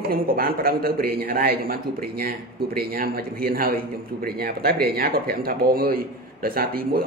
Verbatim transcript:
nhưng của bạn đang tới bể nhà đây nhưng mà chụp bể nhà chụp bể nhà mà chụp hiền hơi chụp bể nhà và tái bể nhà có thể thà bò người để xa tí mũi